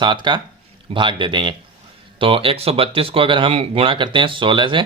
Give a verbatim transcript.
सात का भाग दे देंगे। तो एक सौ बत्तीस को अगर हम गुणा करते हैं सोलह से